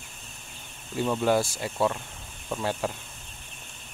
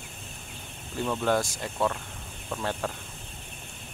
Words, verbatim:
lima belas ekor per meter.